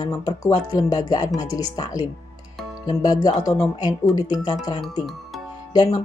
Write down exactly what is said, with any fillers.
memperkuat kelembagaan majelis taklim, lembaga otonom N U di tingkat ranting, dan